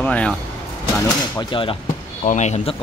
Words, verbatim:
Các bạn này, là nước này khỏi chơi đâu. Con này hình thức